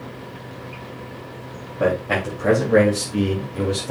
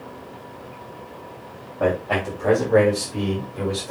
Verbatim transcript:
But at the present rate of speed, it was